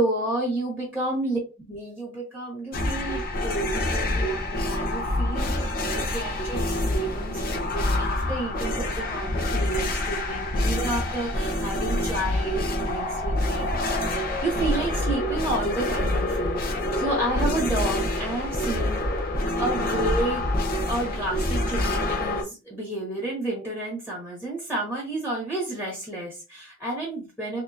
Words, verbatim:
uh, you become li- you become you feel you feel reflections even after eating something harmless like sleeping, even after having chai and like sleeping, you feel like sleeping all the time. I feel so. I have a dog and I've seen a really a drastic change in his behavior in winter and summers. In summer, he's always restless, and in whenever